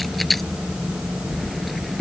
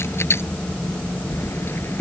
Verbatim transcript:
(no speech)